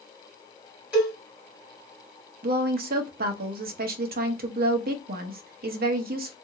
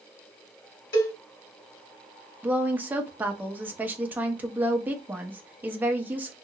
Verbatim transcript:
Blowing soap bubbles, especially trying to blow big ones, is very useful.